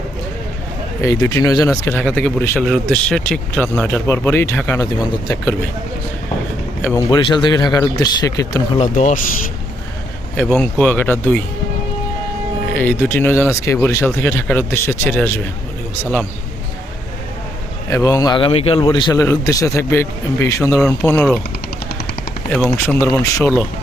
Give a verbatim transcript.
এই দুটি নৌযান আজকে ঢাকা থেকে বরিশালের উদ্দেশ্যে ঠিক রাত নয়টার পরপরই ঢাকা নদীবন্দর ত্যাগ করবে এবং বরিশাল থেকে ঢাকার উদ্দেশ্যে কীর্তনখোলা দশ এবং কুয়াকাটা দুই এই দুটি নৌযান আজকে বরিশাল থেকে ঢাকার উদ্দেশ্যে ছেড়ে আসবে। ওয়ালাইকুম সালাম। এবং আগামীকাল বরিশালের উদ্দেশ্যে থাকবে এমভি সুন্দরবন পনেরো এবং সুন্দরবন ষোলো।